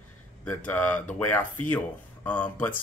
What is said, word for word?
that uh, the way I feel. Um, but